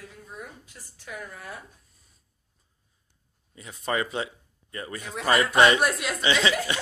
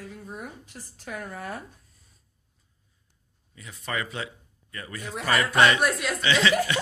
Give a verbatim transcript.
living room. Just turn around. We have fireplace. Yeah, we have yeah, we fireplace. Had a fireplace yesterday.